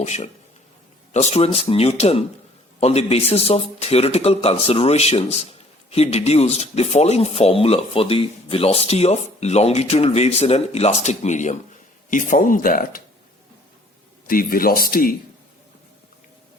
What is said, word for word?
motion. Now students, Newton, on the basis of theoretical considerations, he deduced the following formula for the velocity of longitudinal waves in an elastic medium. He found that the velocity